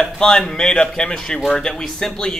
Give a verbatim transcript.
That fun made-up chemistry word that we simply